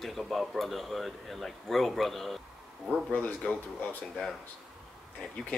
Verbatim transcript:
think about brotherhood and like real brotherhood? Real brothers go through ups and downs, and if you can't